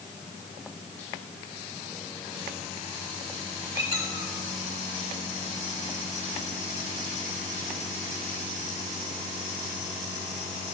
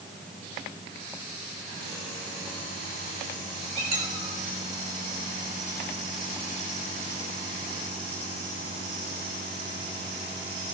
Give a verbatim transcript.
(no speech)